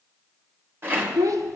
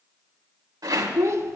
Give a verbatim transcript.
Hmm?